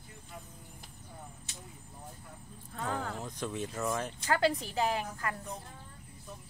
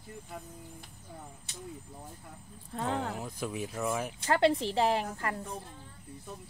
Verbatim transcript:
ชื่อพันธุ์สวีทร้อยครับอ๋อสวีทร้อยถ้าเป็นสีแดงพันธุ์ส้มสีส้ม